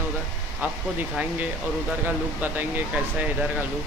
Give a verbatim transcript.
उधर आपको दिखाएंगे और उधर का लुक बताएंगे कैसा है इधर का लुक।